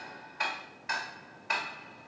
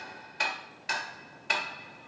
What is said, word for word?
(no speech)